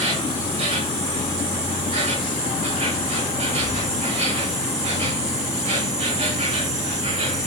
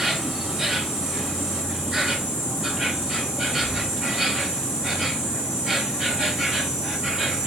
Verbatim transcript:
(no speech)